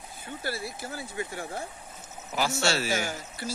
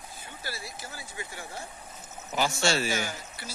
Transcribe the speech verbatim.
Shoot అనేది కింద నుంచి పెడుతురాదా వస్తుంది.